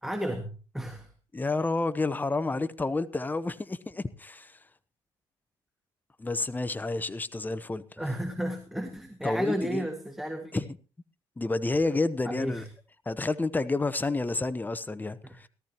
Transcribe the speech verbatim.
عجلة. يا راجل حرام عليك، طولت قوي. بس ماشي، عايش قشطة زي الفل. هي حاجة طولت بديهية ايه؟ بس مش عارف ايه. دي بديهية جدا يعني. حبيبي. انا تخيلت ان انت هتجيبها في ثانية، لا ثانية اصلا يعني.